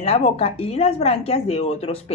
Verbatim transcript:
la boca y las branquias de otros peces.